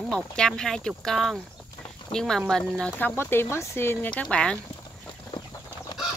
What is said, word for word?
một trăm hai mươi con. Nhưng mà mình không có tiêm vaccine nha các bạn.